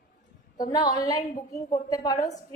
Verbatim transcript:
তোমরা online booking করতে পারো।